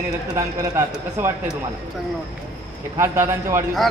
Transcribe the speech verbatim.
रक्तदान करत आहात, कसं वाटतंय तुम्हाला? चांगलं वाटतं. हे खास दादांच्या वाढदिवसात